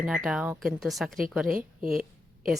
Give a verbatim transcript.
নাটাও কিন্তু চাকরি করে, এ